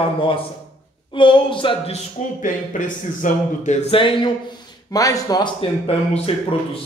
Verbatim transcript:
a nossa lousa, desculpe a imprecisão do desenho, mas nós tentamos reproduzir